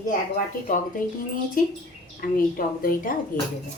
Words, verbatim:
এই যে এক বাটি টক দই নিয়ে নিয়েছি, আমি এই টক দইটা দিয়ে দেবো।